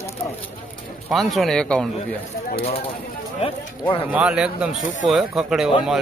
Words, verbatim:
પાંચસો ને એકાવન રૂપિયા. માલ એકદમ સૂકો હે, ખકડેવો માલ.